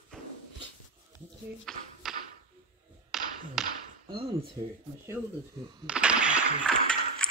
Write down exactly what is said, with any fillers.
Okay. My arms hurt, my shoulders hurt, my shoulders hurt.